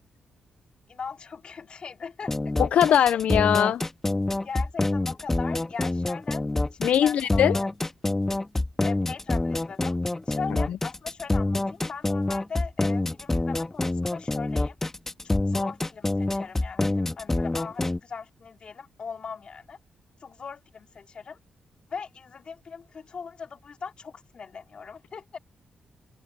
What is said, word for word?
İnan çok kötüydü. O kadar mı ya? Gerçekten o kadar. Yani şöyle. Ne izledin? Blade Runner izledim. Şöyle aslında şöyle anlatayım. Ben normalde e, film izleme konusunda şöyleyim. Çok zor film seçerim yani. Film hani böyle aa hadi güzel film izleyelim olmam yani. Çok zor film seçerim. Ve izlediğim film kötü olunca da bu yüzden çok sinirleniyorum.